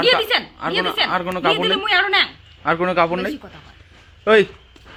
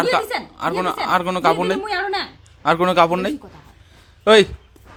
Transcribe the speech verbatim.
দিয়ে দিছেন আর কোনো আর কোনো কাপড় নেই আর কোনো কাপড় নেই ওই